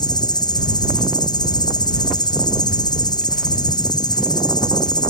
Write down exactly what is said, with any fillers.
(no speech)